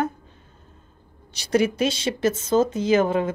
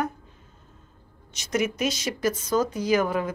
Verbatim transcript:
четыре тысячи пятьсот евро.